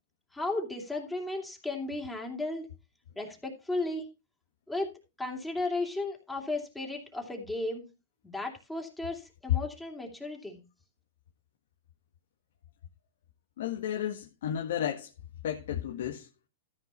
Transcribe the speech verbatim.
How disagreements can be handled respectfully with consideration of a spirit of a game that fosters emotional maturity. Well, there is another aspect to this.